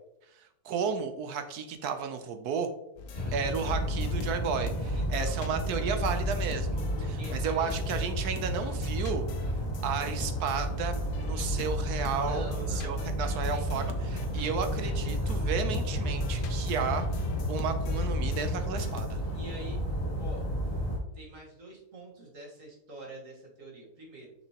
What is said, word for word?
Como o haki que estava no robô era o haki do Joy Boy. Essa é uma teoria válida mesmo. Mas eu acho que a gente ainda não viu a espada no seu real, no seu, na sua real forma. E eu acredito veementemente que há uma Akuma no Mi dentro daquela espada. E aí, ó, tem mais dois pontos dessa história, dessa teoria. Primeiro,